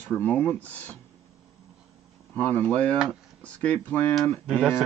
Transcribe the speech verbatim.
for moments. Han and Leia escape plan. Dude, and